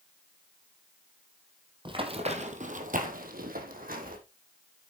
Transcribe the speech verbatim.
(no speech)